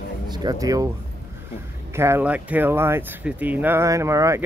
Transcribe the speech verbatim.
It's got the old Cadillac tail lights, fifty-nine, am I right, guys?